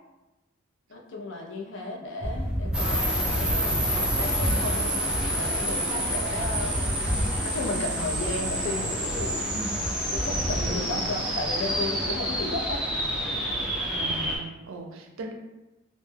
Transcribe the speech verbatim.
Nói chung là như thế để để cho mình cần thời gian suy nghĩ để không phải tự động đó, tại vì đây tôi cũng không biết. Ồ, tính